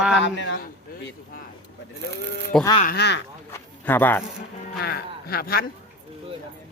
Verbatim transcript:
ห้าเนี่ยนะห้าห้าห้าบาทห้าห้าพัน